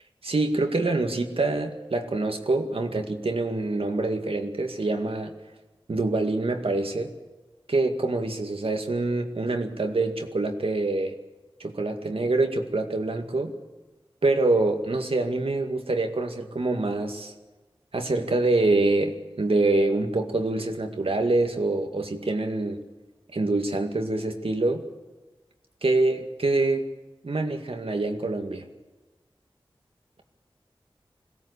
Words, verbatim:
Sí, creo que la Nusita la conozco, aunque aquí tiene un nombre diferente, se llama Dubalín, me parece, que como dices, o sea, es un- una mitad de chocolate, chocolate negro y chocolate blanco, pero no sé, a mí me gustaría conocer como más acerca de, de un poco dulces naturales o, o si tienen endulzantes de ese estilo, ¿qué, qué manejan allá en Colombia?